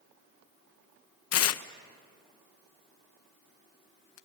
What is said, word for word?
(no speech)